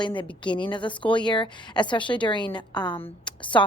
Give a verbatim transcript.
in the beginning of the school year, especially during um, sophomore